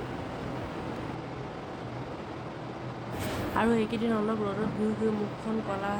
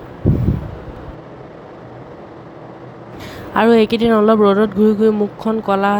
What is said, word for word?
আৰু এইকেইদিন অলপ ৰ'দত ঘূৰি ঘূৰি মুখখন ক'লা